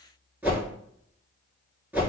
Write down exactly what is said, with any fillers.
(no speech)